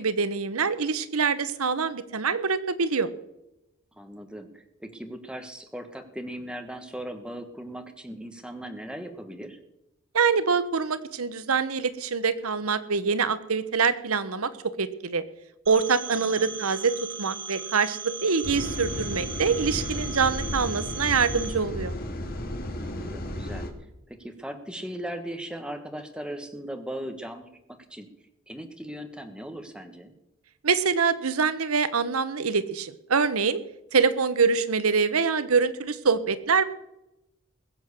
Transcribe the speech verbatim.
gibi deneyimler ilişkilerde sağlam bir temel bırakabiliyor. Anladım. Peki bu tarz ortak deneyimlerden sonra bağı kurmak için insanlar neler yapabilir? Yani bağı korumak için düzenli iletişimde kalmak ve yeni aktiviteler planlamak çok etkili. Ortak anıları taze tutmak ve karşılıklı ilgiyi sürdürmek de ilişkinin canlı kalmasına yardımcı oluyor. Anladım, güzel. Peki farklı şehirlerde yaşayan arkadaşlar arasında bağı canlı tutmak için en etkili yöntem ne olur sence? Mesela düzenli ve anlamlı iletişim, örneğin telefon görüşmeleri veya görüntülü sohbetler